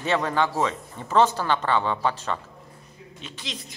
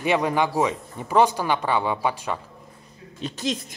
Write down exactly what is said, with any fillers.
левой ногой. Не просто направо, а под шаг. И кисть